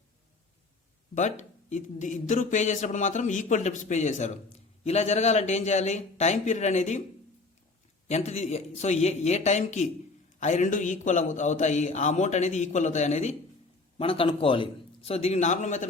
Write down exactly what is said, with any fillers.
But ఇద్దరు pay చేసినప్పుడు మాత్రం ఈక్వల్ ట్రిప్స్ పే చేశారు. ఇలా జరగాలంటే ఏం చేయాలి? టైం పీరియడ్ అనేది ఎంత, సో ఏ ఏ టైంకి అవి రెండు ఈక్వల్ అవుతాయి, ఆ అమౌంట్ అనేది ఈక్వల్ అవుతాయి అనేది మనం కనుక్కోవాలి. సో దీని నార్మల్ మెథడ్